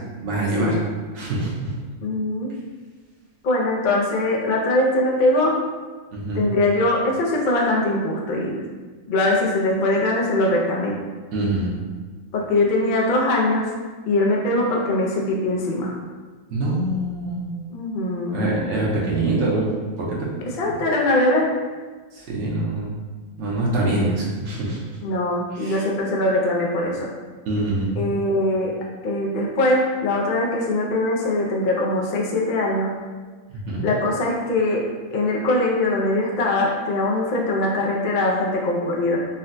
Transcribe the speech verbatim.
vas a llevar. Mm, Bueno, entonces la otra vez que me pegó, Ujú, tendría yo, eso sí fue bastante injusto y yo a veces después de grande se lo reclamé, ujú. porque yo tenía dos años y él me pegó porque me hice pipí encima. No, Ujú. eh, eras pequeñita tú, ¿por qué te...? Exacto, era una bebé. Sí, no, no, no está bien eso. No, y yo siempre se lo reclamé por eso. Mm, Eh, eh, después, la otra vez que sí me pegó en serio, tendría como seis siete años. ujú, La cosa es que en el colegio donde yo estaba, teníamos enfrente una carretera bastante concurrida.